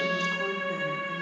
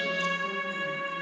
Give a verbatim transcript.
(no speech)